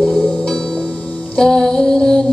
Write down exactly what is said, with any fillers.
Da, da,